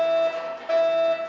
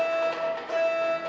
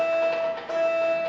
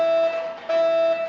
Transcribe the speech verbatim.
(no speech)